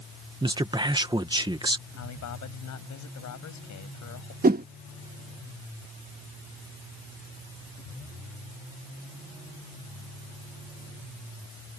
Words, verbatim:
Mister Bashwood, she ex- Ali Baba did not visit the robber's cave for a whole...